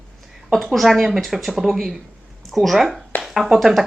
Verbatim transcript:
Odkurzanie, myć podłogi, kurze, a potem tak